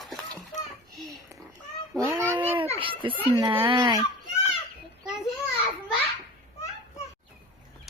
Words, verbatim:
Wah, күштүсүн ай.